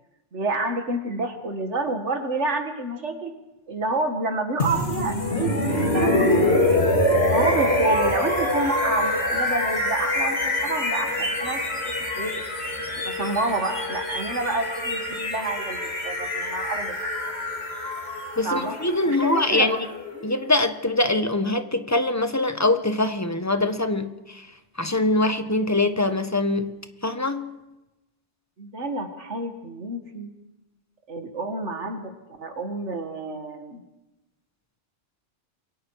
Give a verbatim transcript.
بيلاقي عندك انت الضحك والهزار، وبرضه بيلاقي عندك المشاكل اللي هو لما بيقع فيها هو بالتالي لو انت سامع قاعد ده ده احلى واحد ده احلى واحد عشان ماما بقى لا هنا بقى لا عايزه مع ارض. بس المفروض ان هو يعني يبدأ تبدأ الأمهات تتكلم مثلا أو تفهم إن هو ده مثلا عشان واحد اتنين تلاتة مثلا، فاهمة؟ ده لو حالة إن انت الأم عندك أم